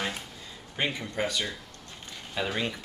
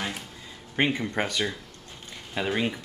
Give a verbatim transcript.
ring compressor. Now the ring